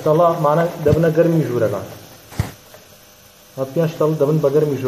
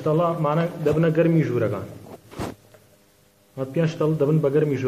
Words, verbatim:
तला माना दबना गर्मी षूरगान अब क्या तल दबन बगर्मी